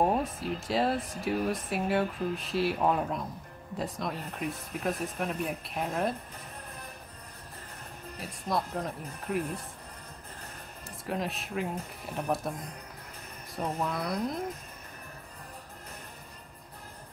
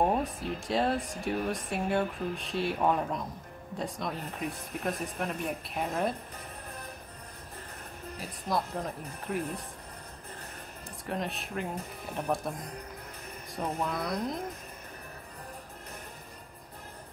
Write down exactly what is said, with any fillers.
You just do single crochet all around. There's no increase because it's going to be a carrot. It's not going to increase. It's going to shrink at the bottom. So one,